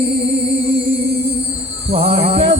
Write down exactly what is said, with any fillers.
வாழ்க